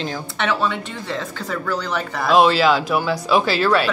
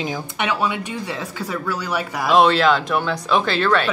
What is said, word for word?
I don't want to do this because I really like that. Oh yeah, don't mess. Okay, you're right. But